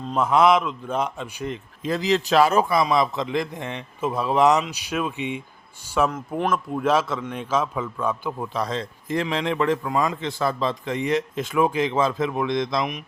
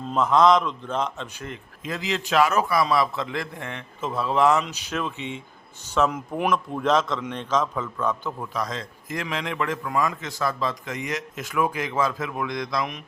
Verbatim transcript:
महारुद्रा अभिषेक। यदि ये चारों काम आप कर लेते हैं तो भगवान शिव की संपूर्ण पूजा करने का फल प्राप्त होता है। ये मैंने बड़े प्रमाण के साथ बात कही है। श्लोक एक बार फिर बोल देता हूँ।